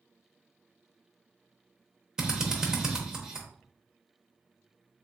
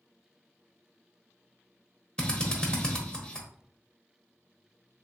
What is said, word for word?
(no speech)